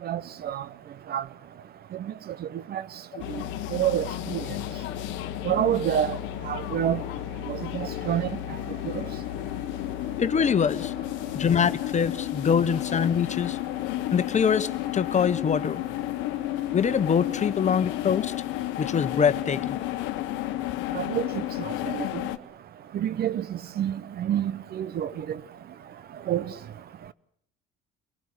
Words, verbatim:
Plus, uh, like uh, that makes such a difference to the overall experience. What about the background? Was it as stunning as the photos? It really was. Dramatic cliffs, golden sand beaches, and the clearest turquoise water. We did a boat trip along the coast, which was breathtaking. The road trip sounds amazing. Did you get to see any caves or hidden holes?